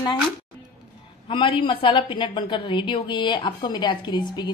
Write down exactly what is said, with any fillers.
है। हमारी मसाला पीनट बनकर रेडी हो गई है। आपको मेरे आज की रेसिपी